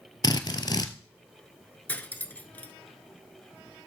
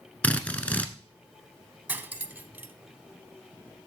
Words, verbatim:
(no speech)